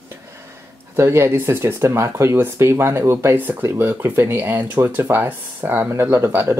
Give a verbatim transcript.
So yeah, this is just a micro U S B one. It will basically work with any Android device um, and a lot of other